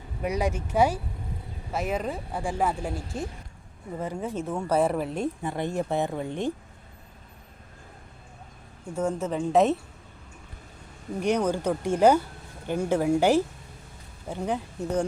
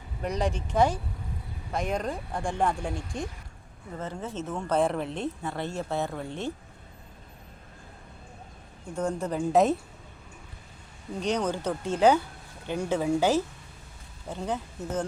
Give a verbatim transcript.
வெள்ளரிக்காய், பயறு அதெல்லாம் அதில் நிற்கி. இது பாருங்க, இதுவும் பயறு வள்ளி, நிறைய பயறு வள்ளி. இது வந்து வெண்டை. இங்கேயும் ஒரு தொட்டியில் ரெண்டு வெண்டை பாருங்க. இது வந்து